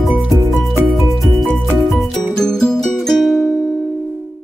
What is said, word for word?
(no speech)